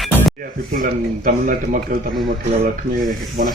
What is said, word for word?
People and தமிழ்நாட்டு மக்கள் தமிழ் மக்கள் எல்லாருக்குமே வணக்கம்.